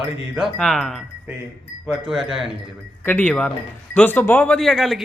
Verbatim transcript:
ਵਾਲੀ ਚੀਜ਼ ਦਾ ਹਾਂ ਤੇ ਪਰ ਚੋਇਆ ਜਾਇਆ ਨਹੀਂ ਹਜੇ ਬਈ ਕੱਢੀਏ ਬਾਹਰ ਨੂੰ ਦੋਸਤੋ ਬਹੁਤ ਵਧੀਆ ਗੱਲ